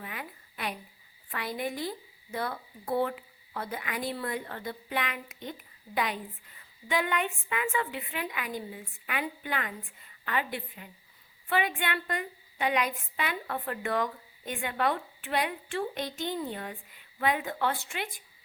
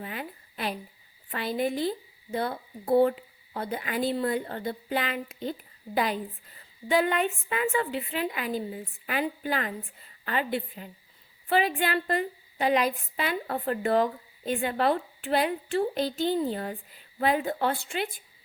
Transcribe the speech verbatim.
an end. Finally, the goat or the animal or the plant, it dies. The lifespans of different animals and plants are different. For example, the lifespan of a dog is about twelve to eighteen years, while the ostrich